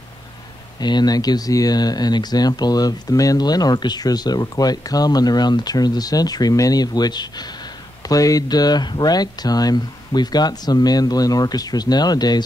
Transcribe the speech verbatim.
And that gives you an example of the mandolin orchestras that were quite common around the turn of the century, many of which played uh, ragtime. We've got some mandolin orchestras nowadays